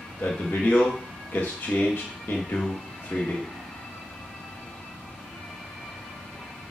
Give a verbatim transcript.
that the video gets changed into three D.